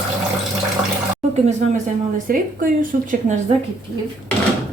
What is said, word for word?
Поки ми з вами займалися рибкою, супчик наш закипів.